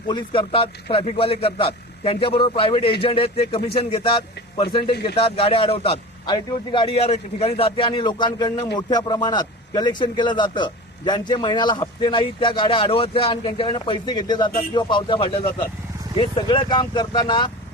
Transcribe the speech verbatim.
Police करतात, ट्रॅफिकवाले करतात, त्यांच्याबरोबर प्रायव्हेट एजंट आहेत, ते कमिशन घेतात, पर्सेंटेज घेतात, गाड्या अडवतात. आरटीओची गाडी या ठिकाणी जाते आणि लोकांकडनं मोठ्या प्रमाणात कलेक्शन केलं जातं. ज्यांचे महिन्याला हप्ते नाही त्या गाड्या अडवायच्या आणि त्यांच्याकडनं पैसे घेतले जातात किंवा पावत्या फाडल्या जातात. हे सगळं काम करताना